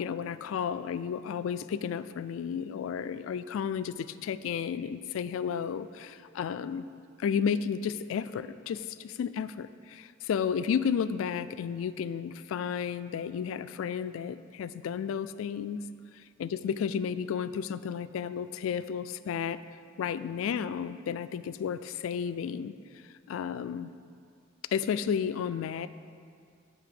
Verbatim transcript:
you know, when I call, are you always picking up for me? Or are you calling just to check in and say hello? Um, are you making just effort, just just an effort? So if you can look back and you can find that you had a friend that has done those things, and just because you may be going through something like that, a little tiff, a little spat right now, then I think it's worth saving, um, especially on Mac.